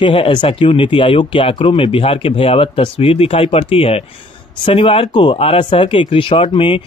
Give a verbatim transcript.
है। ऐसा क्यों? नीति आयोग के आंकड़ों में बिहार के भयावह तस्वीर दिखाई पड़ती है। शनिवार को आरा शहर के एक रिसोर्ट में